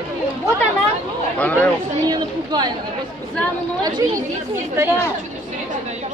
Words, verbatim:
Вот она. Понравилось? Меня напугали. За мной. А что не здесь не стоишь?